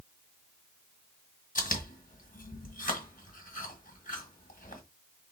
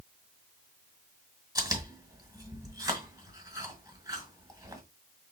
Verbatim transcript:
(no speech)